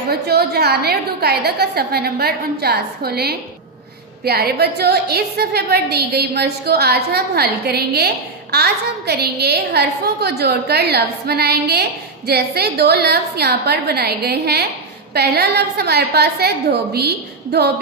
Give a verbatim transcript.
बच्चों जहाने उर्दू कायदा का सफ़ा नंबर उनचास खोलें। प्यारे बच्चों इस सफ़े पर दी गई मश्क को आज हम हल करेंगे। आज हम करेंगे हर्फों को जोड़कर लफ्ज़ बनाएंगे। जैसे दो लफ्ज़ यहाँ पर बनाए गए हैं। पहला लफ्ज़ हमारे पास है धोबी। धोबी